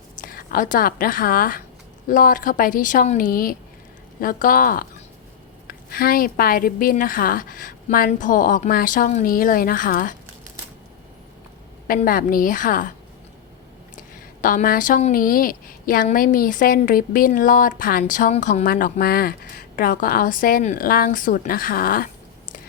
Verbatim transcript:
เอาจับนะคะลอดเข้าไปที่ช่องนี้แล้วก็ให้ปลายริบบิ้นนะคะมันโผล่ออกมาช่องนี้เลยนะคะเป็นแบบนี้ค่ะต่อมาช่องนี้ยังไม่มีเส้นริบบิ้นลอดผ่านช่องของมันออกมาเราก็เอาเส้นล่างสุดนะคะ